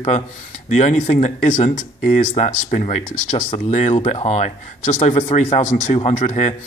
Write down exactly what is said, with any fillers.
The only thing that isn't is that spin rate. It's just a little bit high, just over three thousand two hundred here.